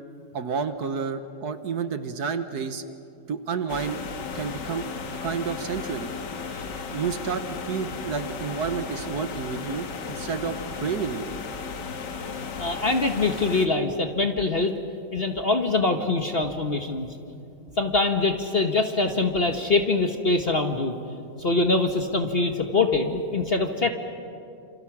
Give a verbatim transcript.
A warm color, or even the design place to unwind can become a kind of sanctuary. You start to feel like the environment is working with you instead of draining you. Uh, and it makes you realize that mental health isn't always about huge transformations. Sometimes it's uh, just as simple as shaping the space around you so your nervous system feels supported instead of threatened.